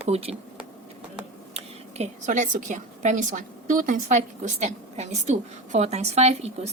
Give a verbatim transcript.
Cogent. Okay, so let's look here. Premise one. two times five equals ten. Premise two. four times five equals